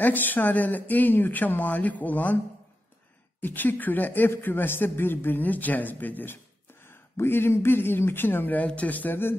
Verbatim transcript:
X işarəli eyni yüke malik olan iki küre F kümesinde birbirini cezb edir. Bu iyirmi bir iyirmi iki nömrəli testlerde